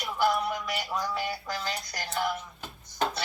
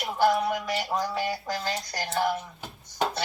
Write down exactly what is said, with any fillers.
um when me when me when me say um